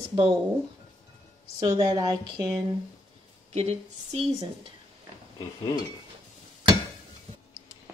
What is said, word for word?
this bowl so that I can get it seasoned. Mm-hmm.